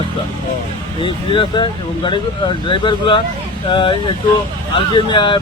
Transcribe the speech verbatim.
এই রাস্তায় এবং গাড়ি ড্রাইভারগুলা একটু আলসেমি